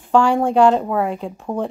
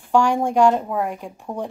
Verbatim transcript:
finally got it where I could pull it